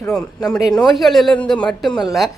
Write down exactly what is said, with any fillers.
நம்முடைய நோய்களிலிருந்து மட்டுமல்ல